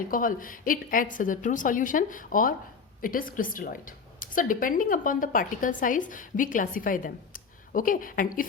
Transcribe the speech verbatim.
alcohol, it acts as a true solution or it is crystalloid. So depending upon the particle size, we classify them. Okay, and if